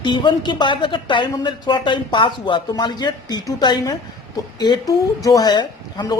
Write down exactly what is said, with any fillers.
T one के बाद अगर टाइम हमें थोड़ा टाइम पास हुआ तो मान लीजिए टी टू टाइम है, तो ए टू जो है हम लोग